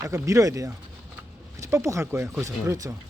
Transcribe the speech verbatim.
약간 밀어야 돼요. 뻑뻑할 거예요. 거기서. 네. 그렇죠.